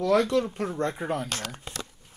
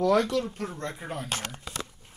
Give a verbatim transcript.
Well, I go to put a record on here.